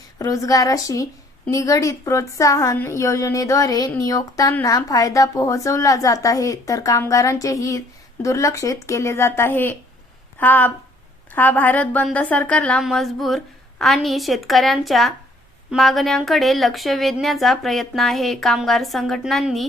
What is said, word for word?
रोजगाराशी निगडित प्रोत्साहन योजनेद्वारे नियोक्त्यांना फायदा पोहोचवला जात आहे, तर कामगारांचे हित दुर्लक्षित केले जात आहे. हा हा भारत बंद सरकारला मजबूर आणि शेतकऱ्यांच्या मागण्यांकडे लक्ष वेधण्याचा प्रयत्न आहे. कामगार संघटनांनी